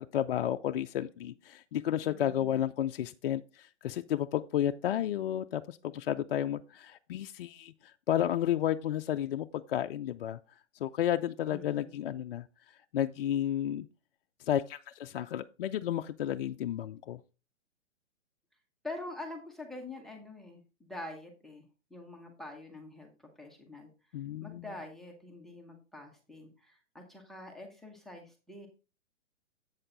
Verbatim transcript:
trabaho ko recently, hindi ko na siya gagawa ng consistent. Kasi 'di ba 'pag puyat tayo, tapos 'pag masyado tayong ma busy, parang ang reward mo sa sarili mo pagkain, 'di ba? So kaya din talaga naging ano na, naging cycle na siya sa'kin at medyo lumaki talaga yung timbang ko. Pero ang alam ko sa ganyan ano, eh, diet, eh, yung mga payo ng health professional. Hmm. Mag-diet, hindi mag-fasting at saka exercise din.